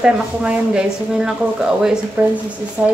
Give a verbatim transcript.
Time ako ngayon guys, so ngayon lang ako ka-away sa friends si Sai.